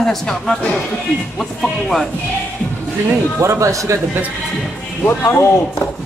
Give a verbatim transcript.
I'm not gonna fifty. What the fuck you want? What's your name? What about she got the best pizza? What are you? Oh.